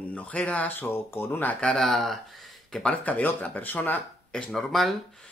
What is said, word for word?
con ojeras o con una cara que parezca de otra persona, es normal.